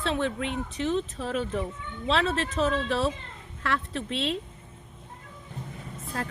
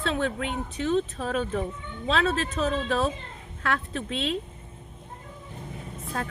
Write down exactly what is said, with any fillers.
person will bring two turtle doves. One of the turtle doves have to be